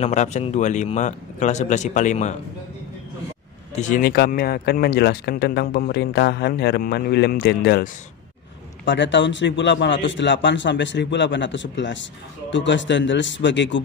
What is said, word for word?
Nomor absen dua puluh lima, kelas sebelas I P A lima. Di sini kami akan menjelaskan tentang pemerintahan Herman Willem Daendels. Pada tahun seribu delapan ratus delapan sampai seribu delapan ratus sebelas, tugas Daendels sebagai gubernur